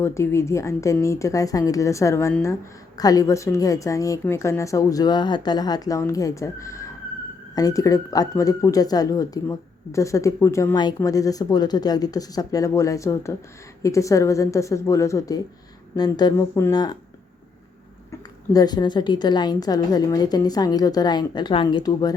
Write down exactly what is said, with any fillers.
होती विधी आणि त्यांनी इथे काय सांगितलेलं, सर्वांना खाली बसून घ्यायचं आणि एकमेकांना असा उजव्या हाताला हात लावून घ्यायचा आणि तिकडे आतमध्ये पूजा चालू होती. मग जसं ते पूजा माईकमध्ये जसं बोलत होते अगदी तसंच आपल्याला बोलायचं होतं. इथे सर्वजण तसंच बोलत होते. नंतर मग पुन्हा दर्शनासाठी इथं लाईन चालू झाली. म्हणजे त्यांनी सांगितलं होतं रांग रांगेत उभं